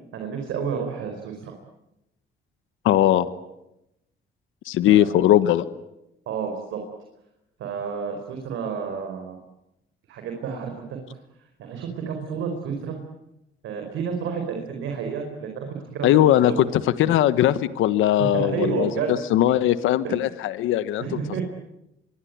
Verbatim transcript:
أنا نفسي أوي أروح سويسرا. اه بس دي في اوروبا بقى. اه بالظبط. فسويسرا الحاجات بقى عارف انت، يعني شفت كام صورة لسويسرا. آه، في ناس راحت قالت ان هي حقيقة، لان انا كنت فاكرها ايوه انا بجد. كنت فاكرها جرافيك ولا ولا ايوه ذكاء بجد. اصطناعي، فاهم؟ طلعت حقيقيه يا جدعان، انتوا بتهزروا.